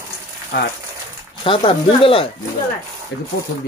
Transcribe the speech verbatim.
আট সাত আট দুই বেলায় দুই বেলায় এটা প্রথম